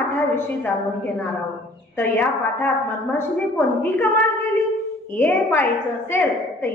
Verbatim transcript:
पाठाविषयी जाणून घेणार आहोत. तर या पाठात मधमाशीने कोणती कमाल केली हे पाहायचं असेल तर